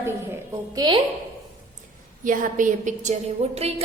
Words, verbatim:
है। ओके, यहाँ पे ये पिक्चर है वो ट्री